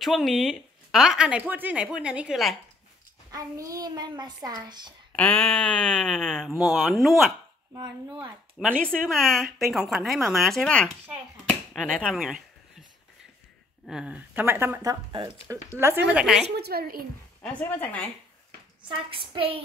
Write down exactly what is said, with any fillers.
ช่วงนี้อ๋ออันไหนพูดสิไหนพูดอันนี้คืออะไรอันนี้มันมาสซาจอ่าหมอนวดหมอนวดมาลิซื้อมาเป็นของขวัญให้หมาม้าใช่ป่ะใช่ค่ะอ่าไหนทำไงอ่าทำไมทำไมเออแล้วซื้อมาจากไหนซื้อมาจากไหนซักสเปน